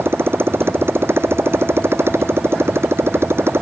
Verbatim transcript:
(no speech)